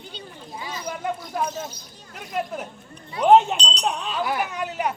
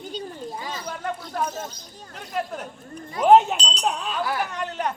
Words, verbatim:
வரல புதுசா இருக்கு எத்தனை ஓ என் நண்பா அவங்க ஆள் இல்ல